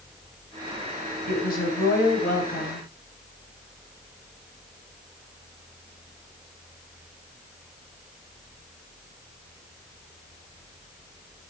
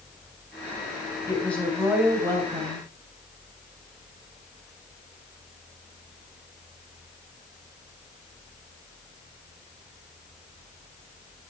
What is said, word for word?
It was a royal welcome.